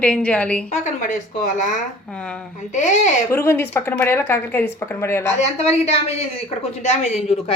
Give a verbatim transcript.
ఏం చేయాలి? పక్కన పడేసుకోవాలా? అంటే పురుగుని తీసి పక్కన పడేయాలా, కాకరకాయ తీసి పక్కన పడేయాలా? అది ఎంతవరకు డ్యామేజ్ అయింది? ఇక్కడ కొంచెం డ్యామేజ్ అయింది చూడు.